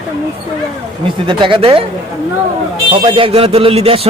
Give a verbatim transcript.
মিস্ত্রিদের টাকা দে সবাই একজনের তুলে দেড়শো